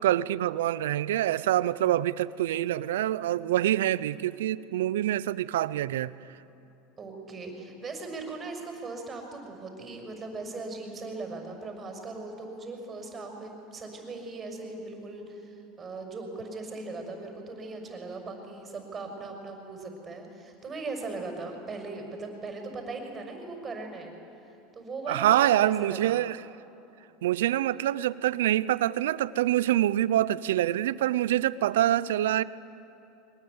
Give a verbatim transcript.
कल्कि भगवान रहेंगे, ऐसा मतलब अभी तक तो यही लग रहा है, और वही है भी क्योंकि मूवी में ऐसा दिखा दिया गया है। ओके। वैसे मेरे को ना इसका फर्स्ट हाफ तो बहुत ही मतलब ऐसे अजीब सा ही लगा था। प्रभास का रोल तो मुझे फर्स्ट हाफ में सच में ही ऐसे बिल्कुल जोकर जैसा ही लगा था। मेरे को तो नहीं अच्छा लगा, बाकी सबका अपना अपना हो सकता है। तुम्हें कैसा लगा था पहले? मतलब पहले तो पता ही नहीं था ना कि वो करण है, तो वो वाला हाँ तुम्हें यार, कैसा मुझे लगा? मुझे ना मतलब जब तक नहीं पता था ना तब तक मुझे मूवी बहुत अच्छी लग रही थी, पर मुझे जब पता चला